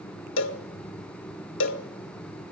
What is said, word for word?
(no speech)